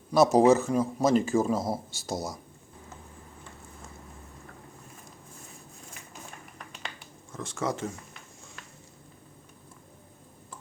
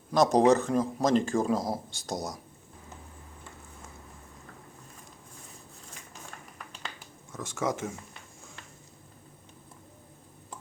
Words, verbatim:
на поверхню манікюрного стола. Розкатуємо.